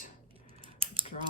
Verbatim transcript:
draw